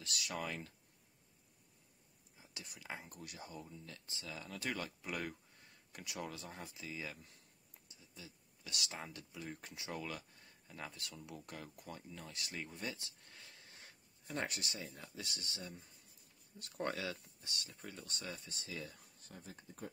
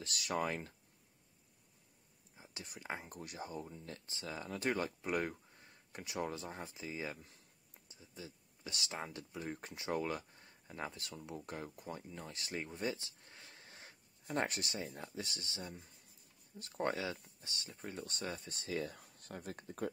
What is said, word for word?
the shine at different angles you're holding it. Uh, and I do like blue controllers. I have the, um, the, the, the standard blue controller, and now this one will go quite nicely with it. And actually saying that, this is um, it's quite a, a slippery little surface here, so the, the grip